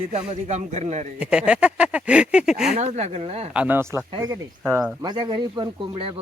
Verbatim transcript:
शेतामध्ये काम करणारे आणावंच लागेल ना, आणावंच लागतं. माझ्या घरी पण कोंबड्या